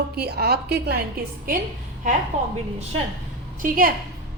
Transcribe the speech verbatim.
कि आपके क्लाइंट की स्किन है कॉम्बिनेशन, ठीक है।